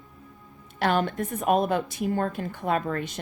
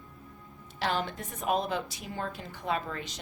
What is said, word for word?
Um, this is all about teamwork and collaboration.